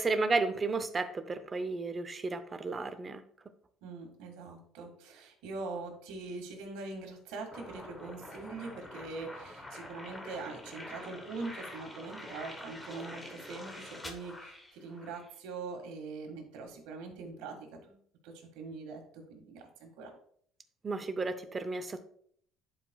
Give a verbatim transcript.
Essere magari un primo step per poi riuscire a parlarne, ecco. Mh, esatto. Io ti ci tengo a ringraziarti per i tuoi consigli perché sicuramente hai centrato il punto su un argomento tra l'altro anche non molto semplice, quindi ti ringrazio e metterò sicuramente in pratica tu tutto ciò che mi hai detto, quindi grazie ancora. Ma figurati, per me è sta